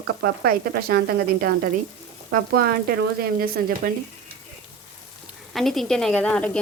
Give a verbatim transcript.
ఒక పప్పు అయితే ప్రశాంతంగా తింటూ ఉంటుంది. పప్పు అంటే రోజు ఏం చేస్తాం చెప్పండి, అన్నీ తింటేనే కదా ఆరోగ్యం